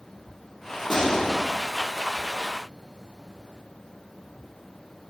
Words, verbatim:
(no speech)